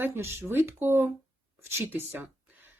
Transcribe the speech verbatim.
достатньо швидко вчитися.